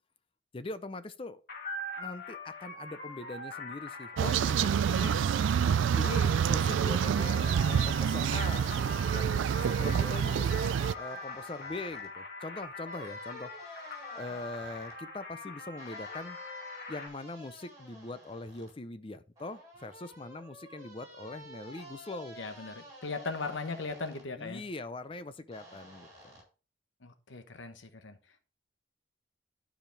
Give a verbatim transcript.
Jadi otomatis tuh, nanti akan ada pembedanya sendiri sih. Eee, komposer B gitu. Contoh contoh ya, contoh. Eee, kita pasti bisa membedakan yang mana musik dibuat oleh Yovie Widianto versus mana musik yang dibuat oleh Melly Goeslaw. Iya bener, kelihatan warnanya kelihatan gitu ya, Kak, ya? Iya, warnanya pasti kelihatan gitu. Oke, keren sih, keren.